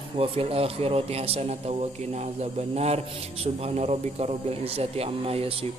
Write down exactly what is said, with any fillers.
wa fil akhirati hasanatan wa qina adzabannar. Subhana rabbika rabbil izzati amma yasifun